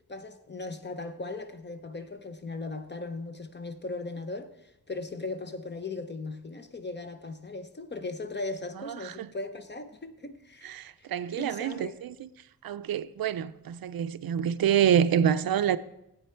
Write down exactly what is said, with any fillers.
Pasa, es- no está tal cual la Casa de Papel porque al final lo adaptaron muchos cambios por ordenador, pero siempre que paso por allí digo, ¿te imaginas que llegara a pasar esto? Porque es otra de esas cosas, Ah, puede pasar. ¿Quién tranquilamente, sabe? sí, sí. Aunque, bueno, pasa que sí, aunque esté eh, basado en la